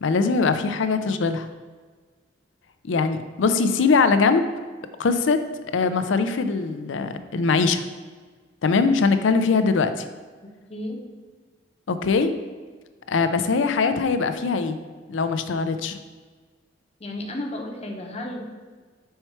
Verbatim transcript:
ما لازم يبقى في حاجة تشغلها. يعني بصي سيبي على جنب قصة آه، مصاريف ال- آه، المعيشة، تمام، مش هنتكلم فيها دلوقتي. اوكي. اوكي. آه بس هي حياتها يبقى فيها ايه لو ما اشتغلتش؟ يعني انا بقول حاجه، هل